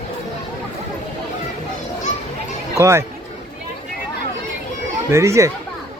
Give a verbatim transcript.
কয় বেরিয়েছে